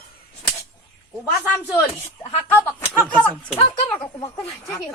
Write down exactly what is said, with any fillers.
Kuba Samsul. Hakka bak. Hakka bak. Hakka bak. Hakka bak.